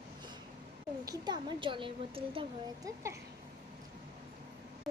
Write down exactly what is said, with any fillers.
দেখি তো আমার জলের বোতলটা ভরাতে